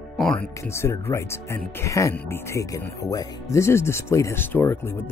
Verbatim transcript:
aren't considered rights and can be taken away. This is displayed historically with the